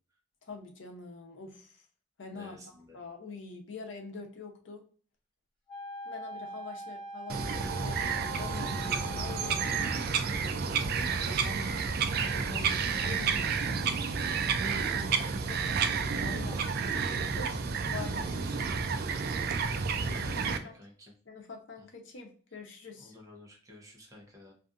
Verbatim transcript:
Tabii canım. Uf. Fena Neresinde? kanka. Uy, bir ara M dört yoktu. Ben habire havaşla havaşla dolaşıyordum. Vallahi billahi. Öyle babam babam sürekli beni tetiklemişti. Vallahi var ya. İyi Tamam. kankim. Ben ufaktan kaçayım. Görüşürüz. Olur olur. Görüşürüz kanka.